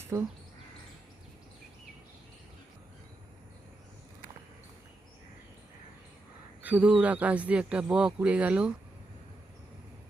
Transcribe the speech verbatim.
So. সুদূর আকাশ দিয়ে একটা বক উড়ে গেল।